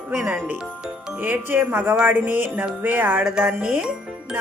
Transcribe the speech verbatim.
వినండి. ఏడ్చే మగవాడిని, నవ్వే ఆడదాన్ని